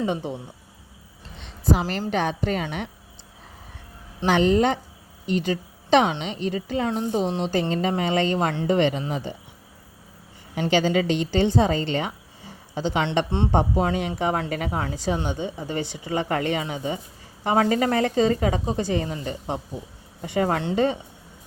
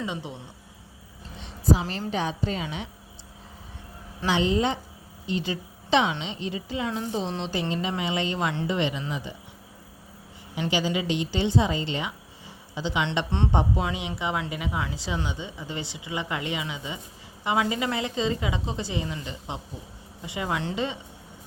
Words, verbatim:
ഉണ്ടെന്ന് തോന്നുന്നു. സമയം രാത്രിയാണ്, നല്ല ഇരുട്ടാണ്. ഇരുട്ടിലാണെന്ന് തോന്നുന്നു തെങ്ങിൻ്റെ മേലെ ഈ വണ്ട് വരുന്നത്. എനിക്കതിൻ്റെ ഡീറ്റെയിൽസ് അറിയില്ല. അത് കണ്ടപ്പം പപ്പുവാണ് ഞങ്ങൾക്ക് ആ വണ്ടിനെ കാണിച്ചു തന്നത്. അത് വെച്ചിട്ടുള്ള കളിയാണത്. ആ വണ്ടിൻ്റെ മേലെ കയറി കിടക്കുകയൊക്കെ ചെയ്യുന്നുണ്ട് പപ്പു. പക്ഷേ വണ്ട്